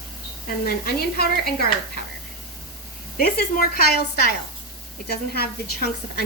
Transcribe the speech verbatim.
And then onion powder and garlic powder. This is more Kyle style. It doesn't have the chunks of onion.